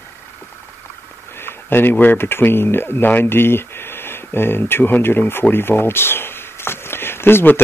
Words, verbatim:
anywhere between ninety and two hundred forty volts. This is what the